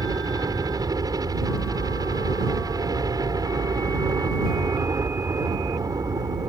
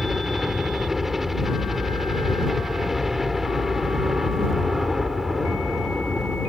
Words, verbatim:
(no speech)